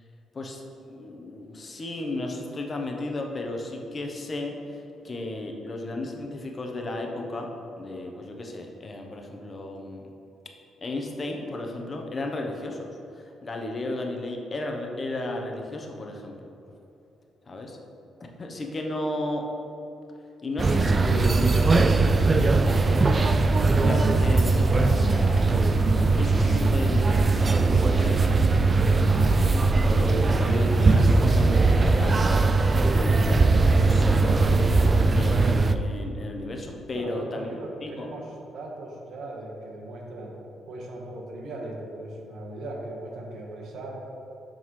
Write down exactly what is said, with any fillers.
Pues mm, sí, no estoy tan metido, pero sí que sé que los grandes científicos de la época, de, pues yo qué sé, eh, por ejemplo, mm, Einstein, por ejemplo, eran religiosos. Galileo Galilei era, era religioso, por ejemplo, ¿sabes? Sí que no... Y no sé si... en el universo, pero también digo, Tenemos datos ya de que demuestran, hoy son poco triviales, pero es una realidad, que demuestran que rezar